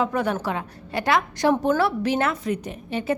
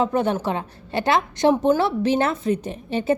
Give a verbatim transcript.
প্রদান করা, এটা সম্পূর্ণ বিনা ফ্রিতে। এর